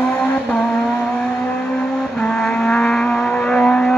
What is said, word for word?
(no speech)